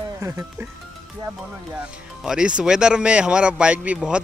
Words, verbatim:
क्या बोलो यार। और इस वेदर में हमारा बाइक भी बहुत